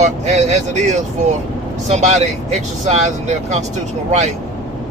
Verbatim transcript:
as it is for somebody exercising their constitutional right